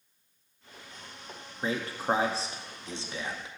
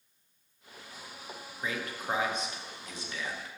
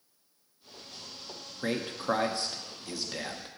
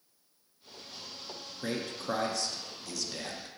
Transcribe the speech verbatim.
Great Christ is dead.